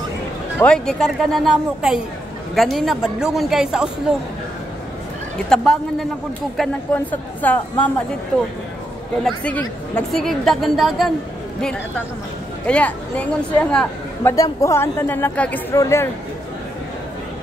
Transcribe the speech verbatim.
Oy, gikarga na namo kay ganina badlungon kay sa Oslo. Gitabangan na lang kudkukan ng kuan sa, sa mama dito. Kaya nagsigig, nagsigig dagan-dagan. Di, kaya lingon siya nga, madam, kuhaan ta na lang kag stroller.